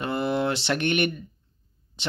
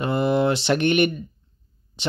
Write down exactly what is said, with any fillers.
So, sa gilid